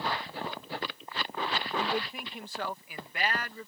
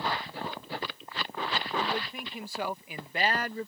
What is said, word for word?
He would think himself in bad